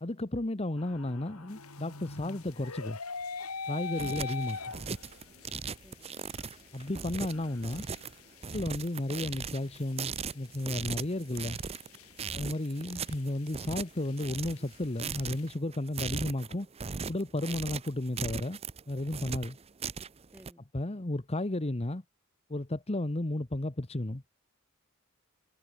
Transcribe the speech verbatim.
அதுக்கப்புறமேட்டு அவங்க என்ன பண்ணாங்கன்னா, டாக்டர் சாதத்தை குறைச்சிக்க, காய்கறிகளை அதிகமாக்கும். அப்படி பண்ணால் என்ன ஆகும்னா, இதில் வந்து நிறைய அந்த கால்சியம் நிறைய இருக்குல்ல, அது மாதிரி இந்த வந்து சாதத்தை வந்து ஒன்றும் சத்து இல்லை, அது வந்து சுகர் கண்டென்ட் அதிகமாக்கும், உடல் பருமனை தான் கூட்டுமே தவிர வேறு எதுவும் பண்ணாது. அப்போ ஒரு காய்கறின்னா ஒரு தட்டில் வந்து மூணு பங்காக பிரிச்சுக்கணும்.